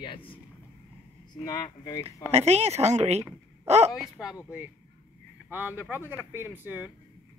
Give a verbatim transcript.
Yes. It's not very fun. I think he's hungry. Oh, oh he's probably. Um, they're probably gonna feed him soon.